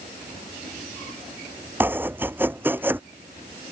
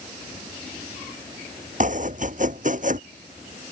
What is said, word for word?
(no speech)